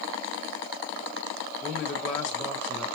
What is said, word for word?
Only the glass box and the